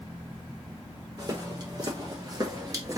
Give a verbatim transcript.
(no speech)